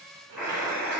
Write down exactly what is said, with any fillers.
(no speech)